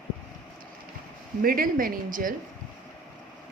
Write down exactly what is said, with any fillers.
middle meningeal